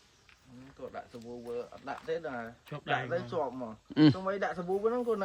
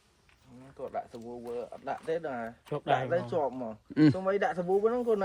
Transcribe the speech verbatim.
Tôi đã sờ búa búa đã thế là chọc đã lấy chọc mà tôi mấy đã sờ búa nó con